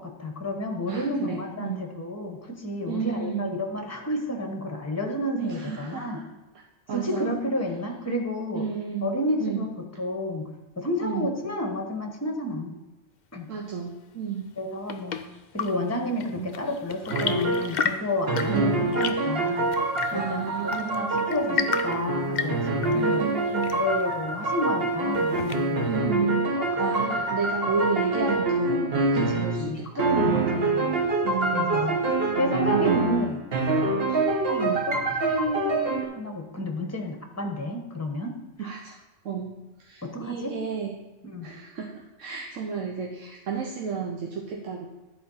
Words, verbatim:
맞다. 그러면 모르는 네. 엄마들한테도 굳이 "우리 아이가 음. 이런 말을 하고 있어."라는 걸 알려주는 셈이 되잖아. 굳이 그럴 맞아. 필요가 있나? 그리고 음. 어린이집은 음. 보통 뭐 성장보고 음. 친한 엄마들만 친하잖아. 맞아. 음. 그래서 뭐 그리고 원장님이 그렇게 따로 불렀을 때는 그거 안 하는 거 없으니까 그냥 시켜주시니까 음. 그러려고 하신 거니까. 음. 아, 내가 오히려 얘기하면 더 같이 그럴 수 있겠다. 그래서 내 생각에는 수능은 그렇게 안 하고 근데 문제는 아빠인데 그러면? 맞아. 어. 어떡하지? 이게 음. 정말 이제 안 했으면 이제 좋겠다고